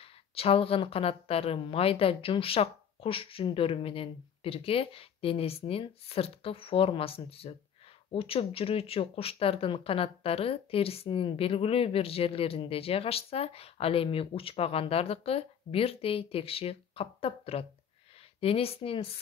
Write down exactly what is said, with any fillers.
Чалгын канаттары майда жумшак куш жүндөрү менен бирге денесинин сырткы формасын түзөт. Учуп жүрүүчү куштардын канаттары терисинин белгилүү бир жерлеринде жайгашса, ал эми учпагандардыкы бирдей текши каптап турат. Денесинин